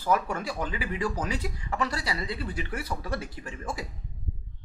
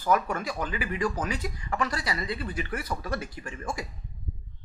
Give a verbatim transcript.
Solve करते already video बनी आपन थोड़े चैनल जाके विजिट करी सब तक देखि परिबे। ओके।